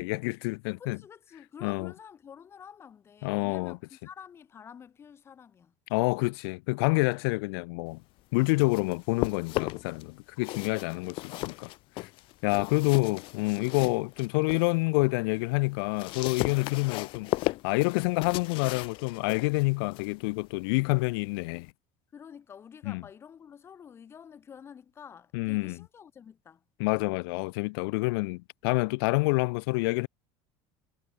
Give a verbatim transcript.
이야기를 들으면은 그치, 그치. 그런, 그런 어, 사람 결혼을 하면 안 돼. 어, 왜냐면 그 그치. 사람이 바람을 피울 사람이야. 어, 그렇지. 그 관계 자체를 그냥 뭐 물질적으로만 보는 거니까 그 사람은 크게 중요하지 않은 걸 수 있으니까. 야, 그래도 음, 이거 좀 서로 이런 거에 대한 얘기를 하니까 서로 의견을 들으면서 좀 아, 이렇게 생각하는구나라는 걸 좀 알게 되니까 되게 또 이것도 유익한 면이 있네. 그러니까 우리가 막 음, 이런 걸로 서로 의견을 교환하니까 되게 음, 신기하고 재밌다. 맞아, 맞아. 어, 재밌다. 우리 그러면 다음에 또 다른 걸로 한번 서로 이야기를